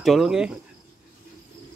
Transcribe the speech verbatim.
Col ke.